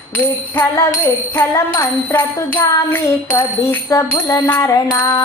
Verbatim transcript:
विठ्ठल विठ्ठल मंत्र तुझा मी कधीच भुलणार ना.